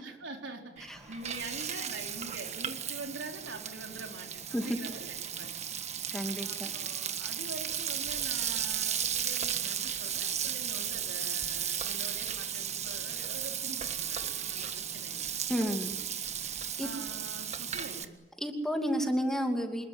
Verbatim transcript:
நீ அங்க நான் இங்க இன்னைக்கு வந்துடாத நான் அப்படி வந்துட மாட்டேன் அப்படிங்கிற மாதிரி நினைப்பாங்க. கண்டிப்பா. அது வரைக்கும் வந்து நான் பிள்ளைங்களுக்கு நன்றி சொல்றேன். பிள்ளைங்க வந்து அதை என்னோடய மாற்றம் பின்பற்றுறாங்க. அந்த பிரச்சனை இல்லை. ம். இப் சொல்லுங்க. இப்போ நீங்க சொன்னீங்க உங்க வீட்